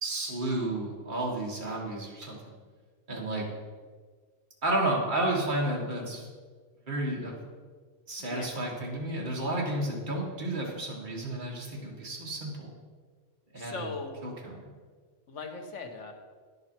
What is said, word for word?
slew all these zombies or something, and, like I don't know, I always find that that's very, uh, satisfying thing to me, and there's a lotta games that don't do that for some reason, and I just think it would be so simple, add a So, kill counter. like I said, uh